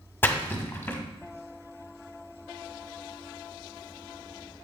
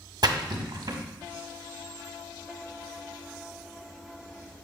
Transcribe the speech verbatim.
(no speech)